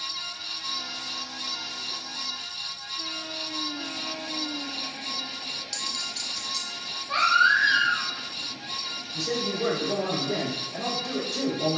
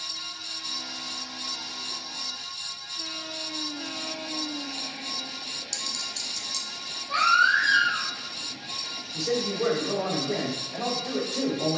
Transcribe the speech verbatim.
He said if you work, go on again, and I'll do it too.